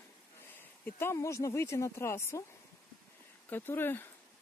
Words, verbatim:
И там можно выйти на трассу, которая